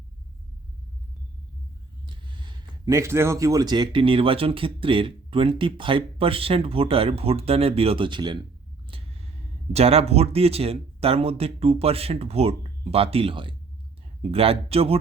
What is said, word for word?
Next দেখো কি বলেছে, একটি নির্বাচন ক্ষেত্রের টোয়েন্টি ফাইভ পার্সেন্ট ভোটার ভোটদানে বিরত ছিলেন। যারা ভোট দিয়েছেন তার মধ্যে টু পার্সেন্ট ভোট বাতিল হয়। গ্রাহ্য ভোট